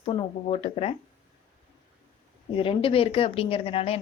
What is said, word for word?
Spoon உப்பு போட்டுக்கிறேன். இது ரெண்டு பேருக்கு அப்படிங்கிறதுனால